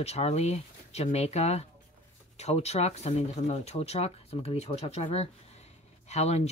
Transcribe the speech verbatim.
Charlie, Jamaica, tow truck, something from a tow truck. Someone could be a tow truck driver. Helen